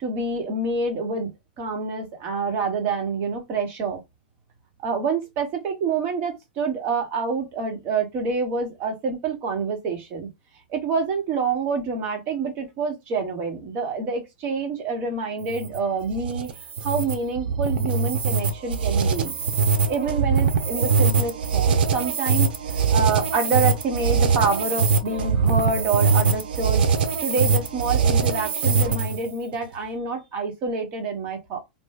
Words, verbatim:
to be made with calmness uh, rather than you know pressure. Uh, one specific moment that stood uh, out uh, uh, today was a simple conversation. It wasn't long or dramatic, but it was genuine. The, the exchange uh, reminded uh, me how meaningful human connection can be, even when it's in the simplest form. Sometimes uh, underestimate the power of being heard or understood. Today, the small interaction reminded me that I am not isolated in my thoughts.